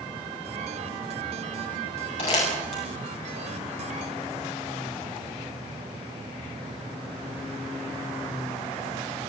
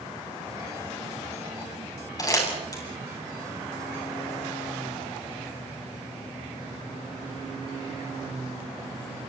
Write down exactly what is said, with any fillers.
(no speech)